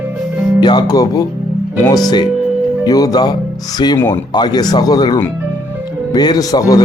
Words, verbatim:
யாக்கோபு, மோசே, யூதா, சீமோன் ஆகிய சகோதரர்களும் வேறு சகோதரர்